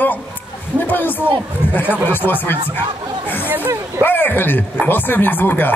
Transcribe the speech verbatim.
Ну, не повезло. Пришлось выйти. Поехали! Волшебник звука.